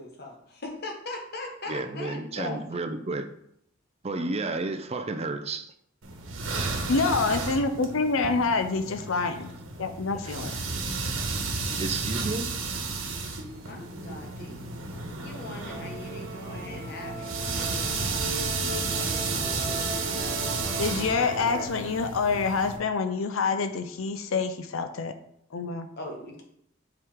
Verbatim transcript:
Yeah, man, change really quick. But yeah, it fucking hurts. No, it's in, it's in their heads. He's just lying. Yep, no feeling. Excuse me? Did your ex, when you, or your husband, when you had it, did he say he felt it? Uma? Oh,